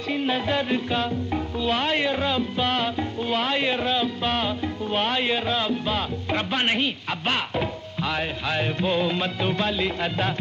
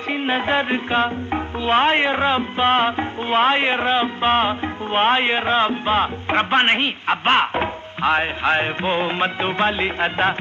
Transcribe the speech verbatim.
नजर का वाय रब्बा वाय रब्बा वाय रब्बा, रब्बा नहीं अब्बा। हाय हाय वो मत वाली अदा